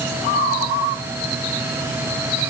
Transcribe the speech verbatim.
(no speech)